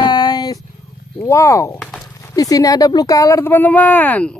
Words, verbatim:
Nice. Wow, di sini ada blue color teman-teman.